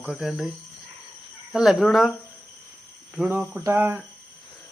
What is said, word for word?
ഒക്കെ ഉണ്ട് അല്ലേ ബ്രൂണോ ബ്രൂണോ കുട്ടാ